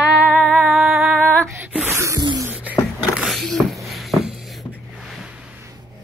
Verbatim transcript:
Uh...